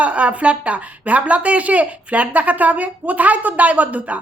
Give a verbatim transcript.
ফ্ল্যাটটা, ভ্যাবলাতে এসে ফ্ল্যাট দেখাতে হবে? কোথায় তোর দায়বদ্ধতা?